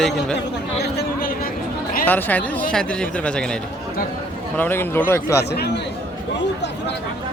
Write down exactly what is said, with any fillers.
কিনবে তার সাঁত্রিশ সাঁত্রিশের ভিতরে বেচা কিনা এটি মোটামুটি কিন্তু লোডও একটু আছে।